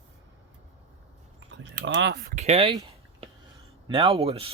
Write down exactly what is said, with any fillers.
Clean it off. Okay. Now we're going to